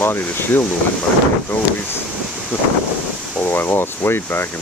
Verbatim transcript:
body to shield the wind, but I didn't know he's although I lost weight back in